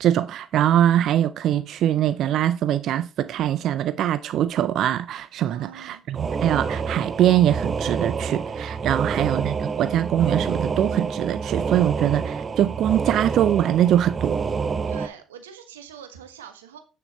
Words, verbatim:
这种，然后还有可以去那个拉斯维加斯看一下那个大球球啊什么的，然后还有海边也很值得去，然后还有那个国家公园什么的都很值得去，所以我觉得就光加州玩的就很多。对，我就是其实我从小时候